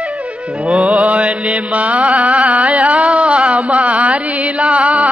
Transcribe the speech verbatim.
ઓલે માયા મારી લા